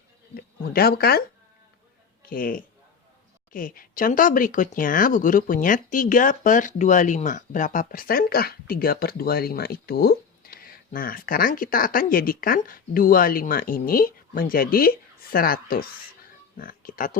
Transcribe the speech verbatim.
Mudah bukan? Oke. Oke, contoh berikutnya Bu Guru punya tiga per dua puluh lima. Berapa persenkah tiga per dua puluh lima itu? Nah, sekarang kita akan jadikan dua puluh lima ini menjadi seratus. Nah, kita tulis